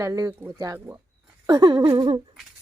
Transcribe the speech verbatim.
ระลึกบ่จักบ่